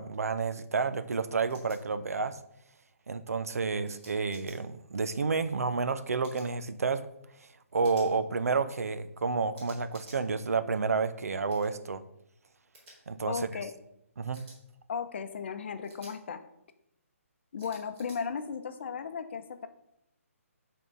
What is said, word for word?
vas a necesitar. Yo aquí los traigo para que los veas. Entonces, eh, decime más o menos qué es lo que necesitas. O, o primero, que cómo, cómo es la cuestión. Yo es la primera vez que hago esto. Entonces... Ok, uh-huh. Ok, señor Henry, ¿cómo está? Bueno, primero necesito saber de qué se trata.